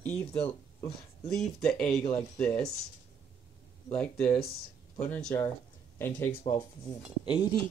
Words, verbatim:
leave the leave the egg like this, like this, put in a jar, and it takes about eighty